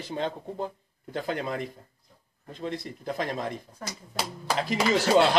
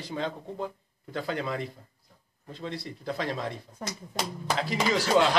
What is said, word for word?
heshima yako kubwa, tutafanya maarifa. Mheshimiwa D C, tutafanya maarifa. Asante sana. Lakini hiyo sio